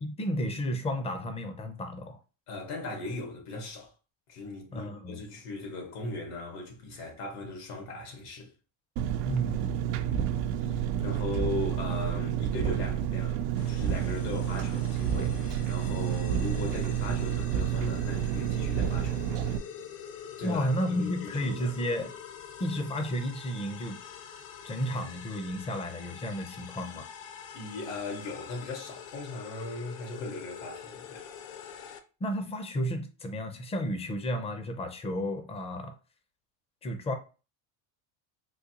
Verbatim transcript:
一定得是双打，他没有单打的哦。呃，单打也有的比较少，就是你你如果嗯，是去这个公园啊，或者去比赛，大部分都是双打形式。然后呃，一队就两两，就是两个人都有发球的机会。然后如果在你发球得得分了，那你就可以继续再发球。这个哇，那不是可以直接一直发球一直赢，就整场就赢下来了？有这样的情况吗？比呃有，但比较少，通常还是会轮流发球的。对。那他发球是怎么样？像像羽球这样吗？就是把球啊、就抓